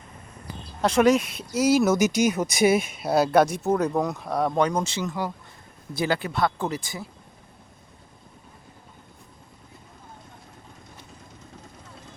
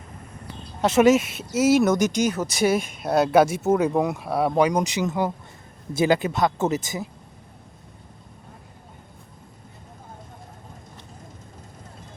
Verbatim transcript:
আসলে এই নদীটি হচ্ছে গাজীপুর এবং ময়মনসিংহ জেলাকে ভাগ করেছে।